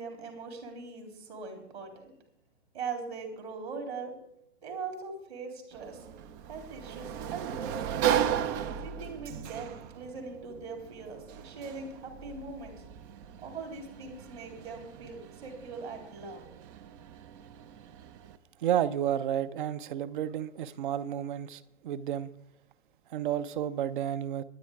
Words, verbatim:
them emotionally is so important. As they grow older, they also face stress, health issues, and relationships. Sitting with them, listening to their fears, sharing happy moments, all these things make them feel secure and loved. Yeah, you are right. And celebrating a small moments with them and also birthday anniversary